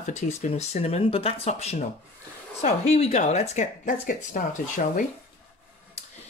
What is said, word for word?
a teaspoon of cinnamon, but that's optional. So here we go. Let's get let's get started, shall we?